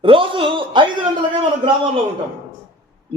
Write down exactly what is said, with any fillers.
రోజు ఐదు గంటలకే మన గ్రామాల్లో ఉంటాం.